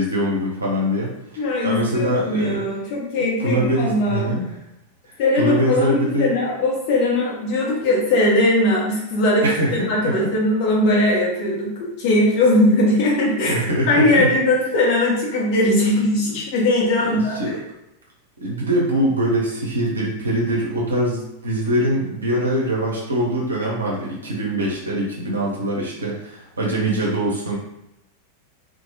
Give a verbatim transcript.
izliyor muydun falan diye. Ha, Ben mesela izliyordum ya. Çok e, buna keyifliydi valla. benzer Selena buna benzer falan bir de mesela o Selena diyorduk ya Selena biz kızlarla küçükken arkadaşlarımla falan bayağı yapıyorduk. Keyifli oluyordu yani. Her yerden Selena çıkıp gelecekmiş gibi heyecanla. şey, bir de bu böyle sihirdir, peridir o tarz dizilerin bir ara revaçta olduğu dönem vardı. iki bin beşler, iki bin altılar işte Acemi Cadı olsun.